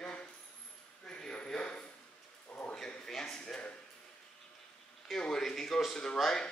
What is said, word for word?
Heel. Good heel. Heel. Oh, we're getting fancy there. Heel, Woody. He goes to the right.